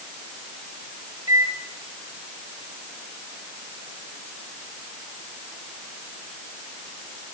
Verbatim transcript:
(no speech)